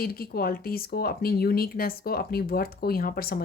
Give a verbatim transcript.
की क्वालिटीज़ को, अपनी यूनिकनेस को, अपनी वर्थ को यहाँ पर समझ